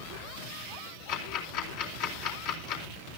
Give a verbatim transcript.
(no speech)